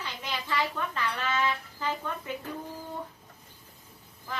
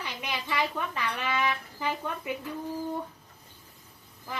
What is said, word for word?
ให้แม่ทายความน่ารักทายความเป็นอยู่